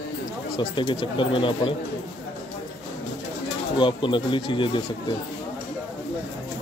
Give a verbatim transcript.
सस्ते के चक्कर में ना पड़े, वो आपको नकली चीज़ें दे सकते हैं।